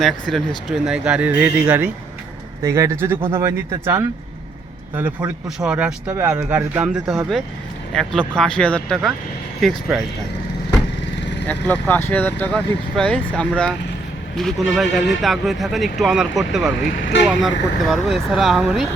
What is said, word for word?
Accident history নাই, গাড়ি ready গাড়ি। তো এই গাড়িটা যদি কোনো ভাই নিতে চান তাহলে ফরিদপুর শহরে আসতে হবে, আর গাড়ির দাম দিতে হবে এক লক্ষ আশি হাজার টাকা ফিক্সড প্রাইস থাকে। এক লক্ষ আশি হাজার টাকা ফিক্সড প্রাইস। আমরা যদি কোনো ভাই গাড়ি নিতে আগ্রহী থাকেন একটু অনার করতে পারবো, একটু অনার করতে পারবো, এছাড়া আমারই